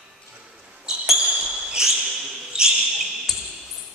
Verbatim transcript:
(no speech)